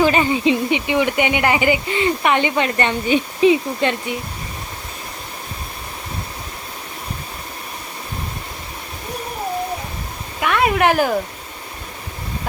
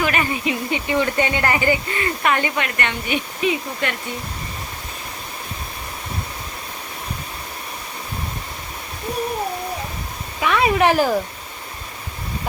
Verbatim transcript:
शिट्टी उडते आणि डायरेक्ट खाली पडते आमची कुकरची. काय उडालं?